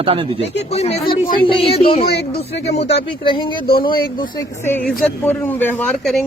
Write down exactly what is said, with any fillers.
बताने दीजिए। देखिए कोई मेजर पॉइंट नहीं है, दोनों एक दूसरे के मुताबिक रहेंगे, दोनों एक दूसरे से इज्जतपूर्ण व्यवहार करेंगे।